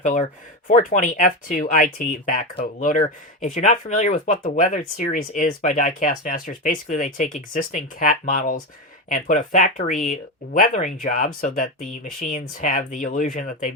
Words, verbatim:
filler, four twenty F two I T backcoat loader. If you're not familiar with what the Weathered series is by Diecast Masters, basically they take existing cat models and put a factory weathering job so that the machines have the illusion that they've